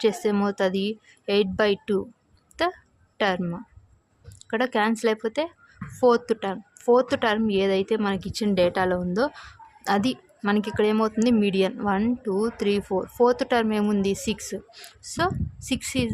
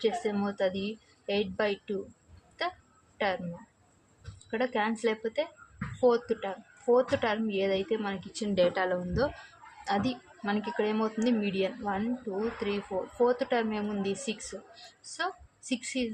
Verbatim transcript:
చేస్తే ఏమవుతుంది, eight by two the term. ఇక్కడ క్యాన్సిల్ అయిపోతే ఫోర్త్ టర్మ్. ఫోర్త్ టర్మ్ ఏదైతే మనకి ఇచ్చిన డేటాలో ఉందో అది మనకి ఇక్కడ ఏమవుతుంది, median. One two three four. Fourth term ఏముంది, సిక్స్. So six is